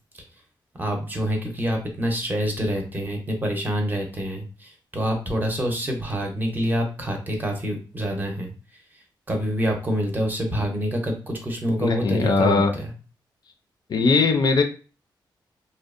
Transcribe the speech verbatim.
आप जो हैं, क्योंकि आप इतना स्ट्रेस्ड रहते हैं, इतने परेशान रहते हैं, तो आप थोड़ा-सा उससे भागने के लिए आप खाते काफ़ी ज़्यादा हैं। कभी भी आपको मिलता है उससे भागने का, क कुछ-कुछ लोगों का वो नहीं, तरीका अ, होता है। ये मेरे